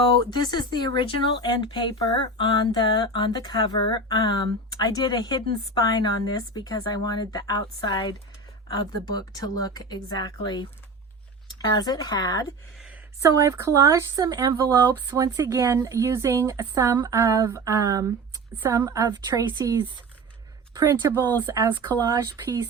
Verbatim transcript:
So this is the original end paper on the on the cover. Um, I did a hidden spine on this because I wanted the outside of the book to look exactly as it had. So I've collaged some envelopes, once again using some of um, some of Tracy's printables as collage pieces.